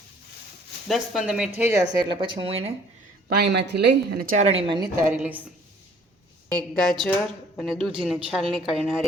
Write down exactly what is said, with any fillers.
દસ પંદર મિનિટ થઈ જશે એટલે પછી હું એને પાણીમાંથી લઈ અને ચારણીમાં નિતારી લઈશ. એક ગાજર અને દૂધીને છાલ નીકાળીને